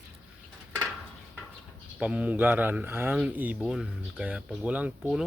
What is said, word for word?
pamugaran ang ibon. Kaya pag walang puno,